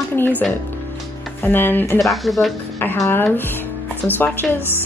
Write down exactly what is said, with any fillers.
not gonna use it. And then in the back of the book, I have some swatches.